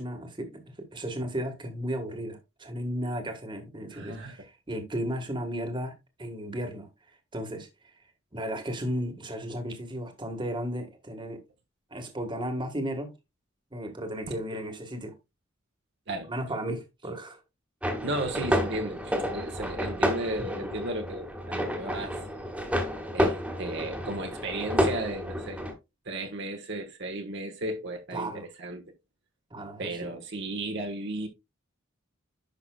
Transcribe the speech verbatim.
Una, esa es una ciudad que es muy aburrida, o sea, no hay nada que hacer en, en Finlandia. Y el clima es una mierda en invierno. Entonces, la verdad es que es un, o sea, es un sacrificio bastante grande tener, es por ganar más dinero, eh, pero tener que vivir en ese sitio. Claro. Menos para mí. Por... No, sí, se entiende. Se entiende, entiende lo que, lo que más, este, como experiencia de, no sé, tres meses, seis meses, puede estar claro. interesante. Ah, pero sí. si ir a vivir